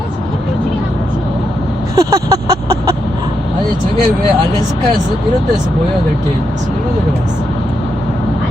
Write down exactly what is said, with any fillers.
아니 저게 왜 알래스카에서 이런 데서 보여야 될 게 일로 내려갔어.